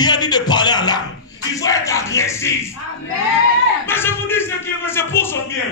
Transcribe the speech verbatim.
Il a dit de parler en langue. Il faut être agressif. Amen. Mais je vous dis ce qui est, c'est pour son bien.